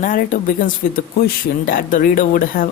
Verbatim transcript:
narrative begins with the question that the reader would have